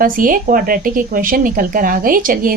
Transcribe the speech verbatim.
बस ये quadratic equation निकल कर आ गई। चलिए